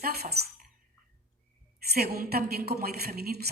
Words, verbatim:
gafas. Según también como hay de feminismos